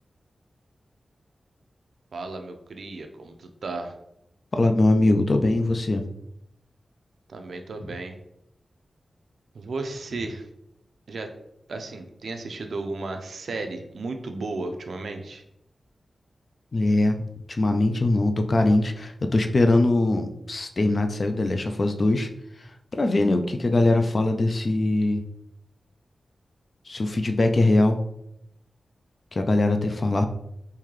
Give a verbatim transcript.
Fala, meu cria, como tu tá? Fala, meu amigo, tô bem, e você? Também tô bem. Você já, assim, tem assistido alguma série muito boa ultimamente? É, ultimamente eu não, tô carente. Eu tô esperando terminar de sair o The Last of Us dois pra ver, né, o que que a galera fala desse, se o feedback é real, que a galera tem que falar.